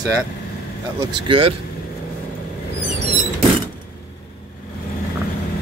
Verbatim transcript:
Set. That looks good.